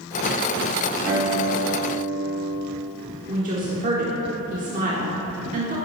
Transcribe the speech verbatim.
When Joseph heard it, he smiled and thought